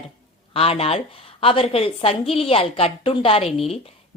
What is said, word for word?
ஆனால் அவர்கள் சங்கிலியால் கட்டுண்டாரெனில்